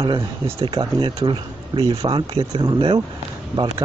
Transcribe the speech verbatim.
Este cabinetul lui Ivan, prietenul meu, Barca.